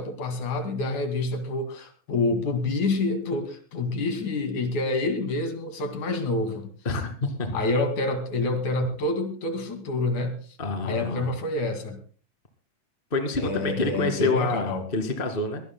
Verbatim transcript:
pro passado e dá a revista pro, pro, pro Bife, pro, pro Bife, e que é ele mesmo, só que mais novo. Aí ele altera, ele altera todo, todo o futuro, né? Aí a trama Ah, foi essa. foi no segundo também que ele É, bem conheceu a. legal. Que ele se casou, né?